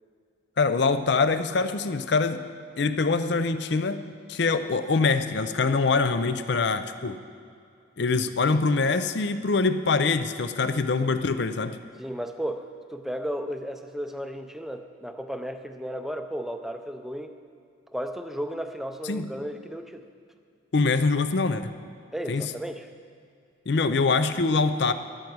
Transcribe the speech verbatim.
Cara, o Lautaro é que os caras, tipo assim, os caras. Ele pegou uma seleção argentina que é o, o Messi, tá ligado? Os caras não olham realmente pra, tipo. Eles olham pro Messi e pro ali Paredes, que é os caras que dão cobertura pra ele, sabe? Sim, mas, pô, se tu pega essa seleção argentina na Copa América que eles ganharam agora, pô, o Lautaro fez gol em quase todo jogo e na final, se não me Sim. engano, ele que deu o título. O Messi não jogou a final, né? É, Tem isso. exatamente. E, meu, eu acho que o Lautaro.